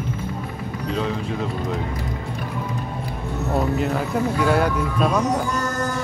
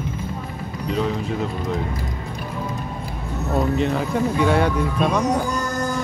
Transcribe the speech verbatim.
Bir ay önce de buradaydım. Oğlum gene erken de bir ay hadi tamam da.